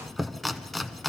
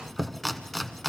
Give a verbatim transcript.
(no speech)